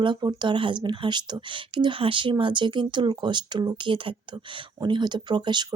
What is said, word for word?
ধরা পড়তো আর হাজব্যান্ড হাসতো, কিন্তু হাসির মাঝে কিন্তু কষ্ট লুকিয়ে থাকতো। উনি হয়তো প্রকাশ